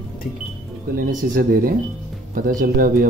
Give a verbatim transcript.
ठीक है, इसको लेने से दे रहे हैं, पता चल रहा है अभी